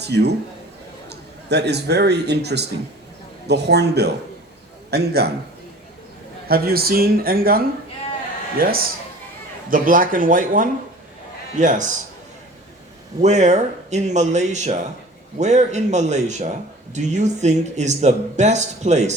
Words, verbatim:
you that is very interesting. The hornbill, enggang. Have you seen enggang? Yes? The black and white one? Yes. Where in Malaysia, where in Malaysia do you think is the best place